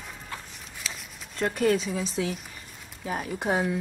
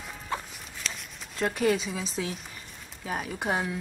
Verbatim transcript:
just here, as you can see, yeah, you can